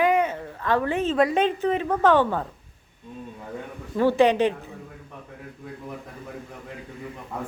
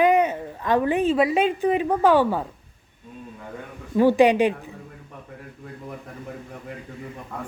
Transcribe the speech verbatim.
അവള് ഇവളുടെ അടുത്ത് വരുമ്പോൾ ഭാവം മാറും. മൂത്തേൻ്റെ അടുത്ത്